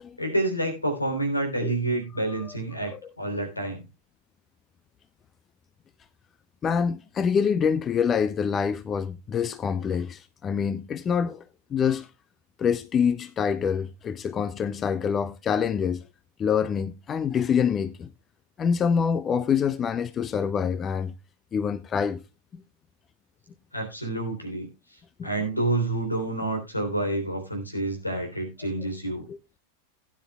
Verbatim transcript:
It is like performing a delicate balancing act all the time. Man, I really didn't realize the life was this complex. I mean, it's not just prestige title, it's a constant cycle of challenges, learning, and decision making. And somehow officers manage to survive and even thrive. Absolutely. And those who do not survive often says that it changes you.